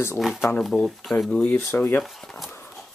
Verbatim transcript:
This is only Thunderbolt, I believe, so yep.